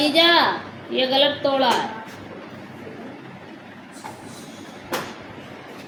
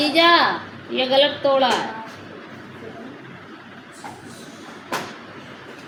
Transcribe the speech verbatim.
जा, ये गलत तोड़ा है।